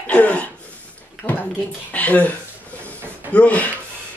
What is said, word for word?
Oh, angeke. Yo.